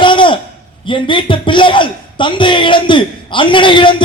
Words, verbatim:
என் வீட்டு பிள்ளைகள் தந்தையை இழந்து அண்ணனை இழந்து